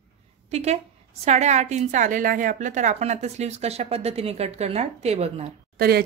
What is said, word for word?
ठीक आहे, साडेआठ इंच आलेला आहे आपलं। तर आपण आता स्लीव्स कशा पद्धतीने कट करणार ते बघणार। तर